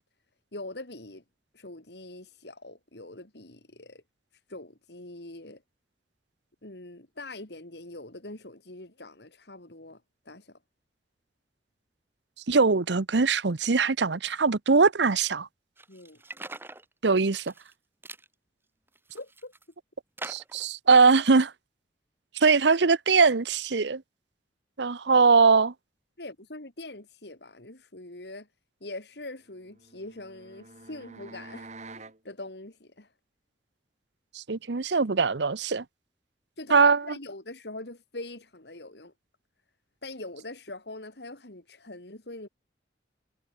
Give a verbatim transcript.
有的比手机小，有的比手机嗯大一点点，有的跟手机长得差不多大小。有的跟手机还长得差不多大小，嗯，有意思。呃，所以它是个电器，然后这也不算是电器吧，就属于也是属于提升幸福感的东西。所以提升幸福感的东西，就它它有的时候就非常的有用，但有的时候呢，它又很沉，所以你